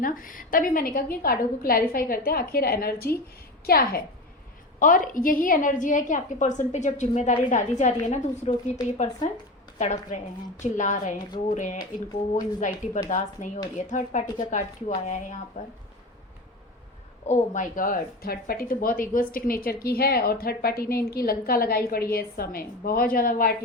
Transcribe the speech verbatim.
ना। तभी मैंने कहा कि कार्डों को क्लैरिफाई करते हैं आखिर एनर्जी क्या है। और यही एनर्जी है कि आपके पर्सन पे जब जिम्मेदारी डाली जा रही है ना दूसरों की, तो ये पर्सन तड़प रहे हैं, चिल्ला रहे हैं, रो रहे हैं, इनको वो एंजाइटी बर्दाश्त नहीं हो रही है। थर्ड पार्टी का कार्ड क्यों आया है यहाँ पर? Oh my God, third party तो बहुत इगोइस्टिक नेचर की है और थर्ड पार्टी ने इनकी लंका लगाई पड़ी है इस समय, बहुत ज़्यादा वाट